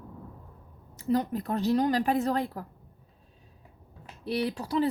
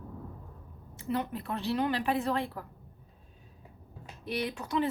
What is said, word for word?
Non, mais quand je dis non, même pas les oreilles, quoi. Et pourtant, les